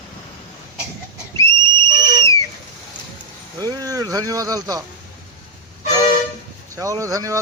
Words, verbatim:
ధన్యవాదాలతో సేవలు ధన్యవాదాలు.